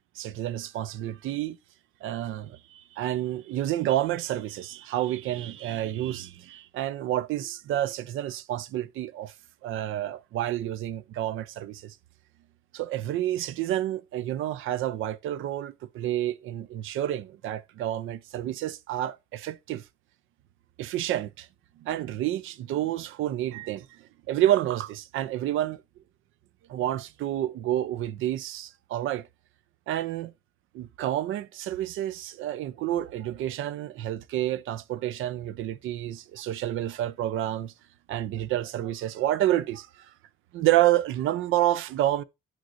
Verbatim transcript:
citizen responsibility, uh, and using government services, how we can uh, use, and what is the citizen responsibility of uh, while using government services. So every citizen uh, you know has a vital role to play in ensuring that government services are effective, efficient, and reach those who need them. Everyone knows this, and everyone wants to go with this, all right. And government services uh, include education, healthcare, transportation, utilities, social welfare programs, and digital services, whatever it is. There are a number of government